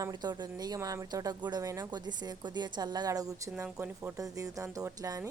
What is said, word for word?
మామిడి తోట ఉంది. ఇక మామిడి తోటకు కూడా పోయినా కొద్దిసేపు కొద్దిగా చల్లగా ఆడ కూర్చుందాం, కొన్ని ఫొటోస్ దిగుతాం తోటలో అని